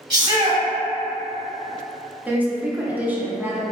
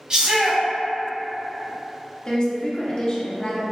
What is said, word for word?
There is a frequent addition of rather